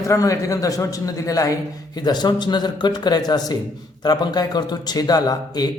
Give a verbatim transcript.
मित्रांनो, या ठिकाणी दशांश चिन्ह दिलेलं आहे. हे दशांश चिन्ह जर कट करायचं असेल तर आपण काय करतो, छेदाला एक